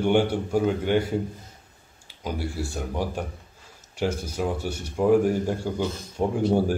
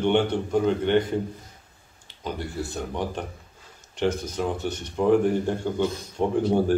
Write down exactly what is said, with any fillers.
Uletom prve grehe, onda ih je sramota, često sramota se ispoveda i nekako pobjegnu onda